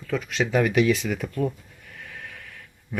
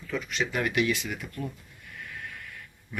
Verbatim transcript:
точку ще навіть дає сюди тепло.